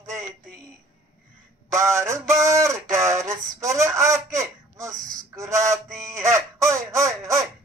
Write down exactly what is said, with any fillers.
देती, बार बार टेरेस पर आके मुस्कुराती है, होए होए होए।